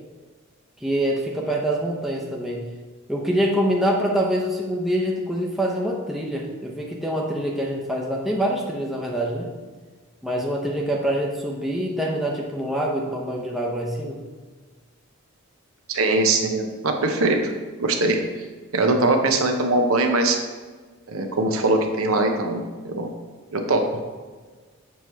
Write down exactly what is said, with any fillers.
que fica perto das montanhas também. Eu queria combinar para talvez no segundo dia a gente inclusive fazer uma trilha. Eu vi que tem uma trilha que a gente faz lá, tem várias trilhas na verdade, né? Mas uma trilha que é pra gente subir e terminar tipo no lago e tomar banho de lago lá em cima. Sim, sim. Ah, perfeito. Gostei. Eu não estava pensando em tomar um banho, mas é, como você falou que tem lá, então eu, eu topo.